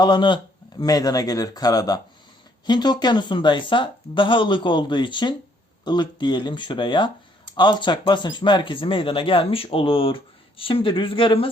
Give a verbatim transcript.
alanı meydana gelir karada. Hint Okyanusu'nda ise daha ılık olduğu için, ılık diyelim şuraya, alçak basınç merkezi meydana gelmiş olur. Şimdi rüzgarımız